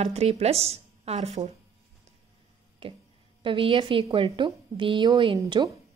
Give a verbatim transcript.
R three plus R four. Okay. So V F equal to V O into